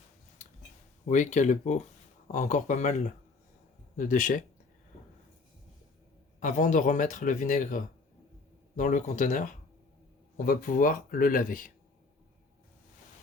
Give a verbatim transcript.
Vous voyez que le pot a encore pas mal de déchets. Avant de remettre le vinaigre dans le conteneur, on va pouvoir le laver.